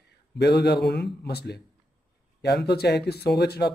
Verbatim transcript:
बेरोजगार म्हणून बसले. यानंतरचे आहे ती संरचना